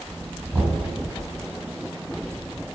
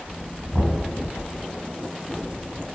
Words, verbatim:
(no speech)